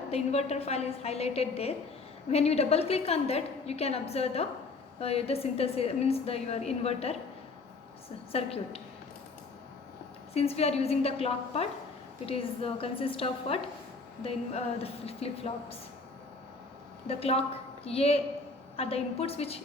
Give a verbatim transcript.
The inverter file is highlighted there. When you double click on that, you can observe the uh, the synthesis means the your inverter circuit. Since we are using the clock part, it is uh, consists of what the uh, the flip flops. The clock A are the inputs which